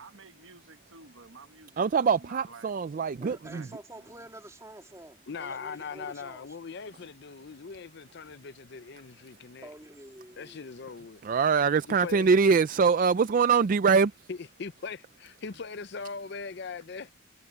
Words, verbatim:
I make music too, but my music. I'm talking about pop like, songs, like good. Hey, Fofo, play another song for him. Nah, nah, nah, nah. What we ain't finna do, we, we ain't finna turn this bitch into the industry connect. Oh, yeah, yeah, yeah. That shit is over with. All right, I guess he content played, it is. So, uh, what's going on, D-Ray? He, he played. He played a song, man. Goddamn.